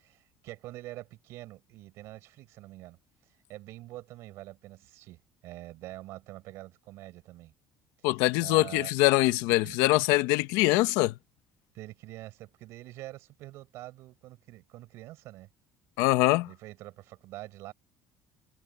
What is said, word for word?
Que é quando ele era pequeno e tem na Netflix, se eu não me engano. É bem boa também, vale a pena assistir. É, daí é uma, tem uma pegada de comédia também. Pô, tá de zoa que Ah, fizeram isso, velho. Fizeram uma série dele criança? dele criança, porque daí ele já era super dotado quando, cri- quando criança, né? Aham. Ele foi entrar pra faculdade lá.